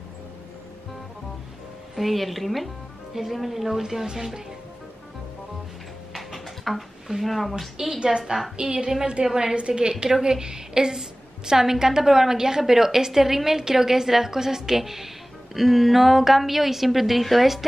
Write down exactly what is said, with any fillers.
¿Y el rímel? El rímel es lo último siempre. Ah, pues yo no lo hago. Y ya está. Y rímel te voy a poner este que creo que es... O sea, me encanta probar maquillaje, pero este rímel creo que es de las cosas que no cambio y siempre utilizo este.